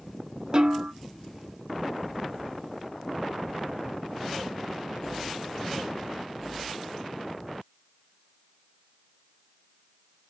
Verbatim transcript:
(no speech)